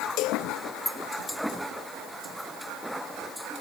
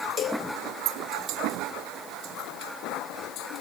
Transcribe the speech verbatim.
(no speech)